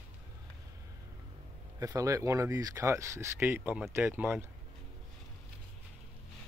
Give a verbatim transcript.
If I let one of these cats escape, I'm a dead man.